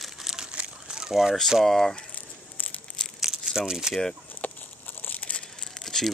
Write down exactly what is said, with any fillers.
wire saw, sewing kit,